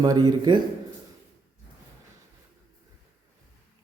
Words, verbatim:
மாதிரி இருக்குது.